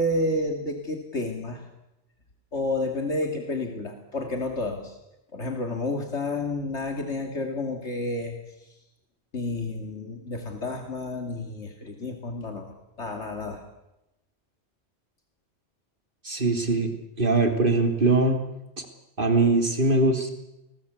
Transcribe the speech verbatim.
de, de qué tema o depende de qué película, porque no todas. Por ejemplo, no me gustan nada que tenga que ver como que ni de fantasma, ni espiritismo, no, no, nada, nada, nada. Sí, sí. Y a ver, por ejemplo, a mí sí me gusta.